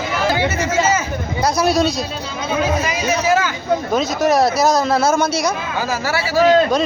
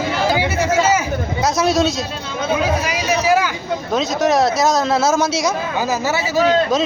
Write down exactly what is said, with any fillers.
काय सांगली दोन्हीचे दोन्हीचे तेरा तेरा नर मांदी का दोन्ही